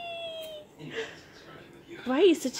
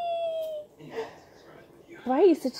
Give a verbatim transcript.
Why are you such